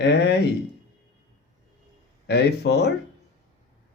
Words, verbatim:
A. A for